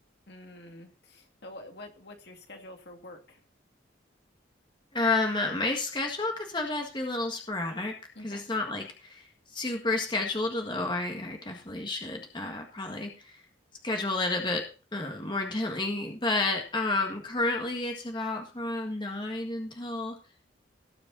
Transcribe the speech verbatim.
Mm. So what, what what's your schedule for work? Um, my schedule can sometimes be a little sporadic because Okay. it's not like super scheduled, although I, I definitely should uh, probably schedule it a bit uh, more intently. But um, currently it's about from nine until